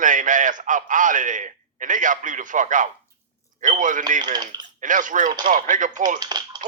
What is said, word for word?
name ass up out of there, and they got blew the fuck out. It wasn't even, and that's real talk. They could pull